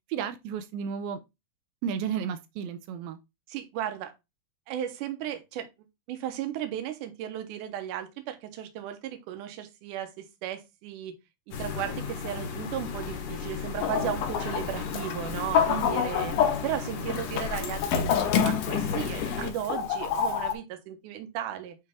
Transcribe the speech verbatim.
fidarti forse di nuovo nel genere maschile, insomma. Sì, guarda, è sempre cioè, mhmm, mi fa sempre bene sentirlo dire dagli altri perché certe volte riconoscersi a se stessi i traguardi che si è raggiunto è un po' difficile, sembra quasi autocelebrativo, no, dire però sentirlo dire dagli altri invece è fatto: "Sì, e ad oggi ho una vita sentimentale